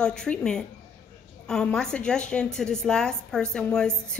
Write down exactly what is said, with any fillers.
treatment. Um, my suggestion to this last person was